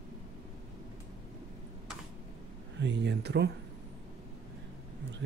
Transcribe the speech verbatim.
Ahí ya entró.